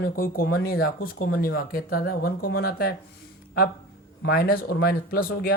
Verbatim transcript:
कोई कॉमन नहीं है, कुछ कॉमन नहीं वहाँ कहता था, वन कॉमन आता है। अब माइनस और माइनस प्लस हो गया,